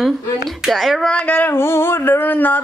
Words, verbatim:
Everyone got a